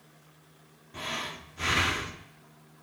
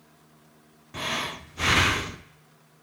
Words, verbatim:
(no speech)